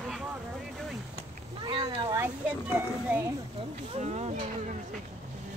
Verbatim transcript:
What are you doing? I don't know. I hit the thing. Oh, no, I'm going to see.